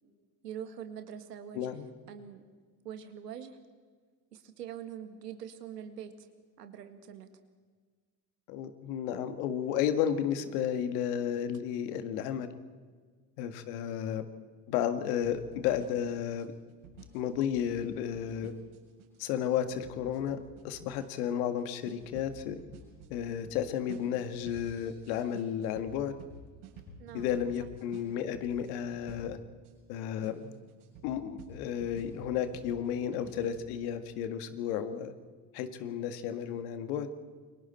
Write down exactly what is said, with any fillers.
يروحوا المدرسة وجه نعم، عن وجه لوجه، يستطيعون إنهم يدرسوا من البيت عبر الإنترنت. نعم، وأيضًا بالنسبة إلى للعمل، فبعض آآ بعد مضي ال آآ سنوات الكورونا أصبحت معظم الشركات آآ تعتمد نهج العمل عن بُعد، إذا نعم لم يكن مئة بالمئة آآ م آآ هناك يومين أو ثلاثة أيام في الأسبوع، حيث الناس يعملون عن بُعد.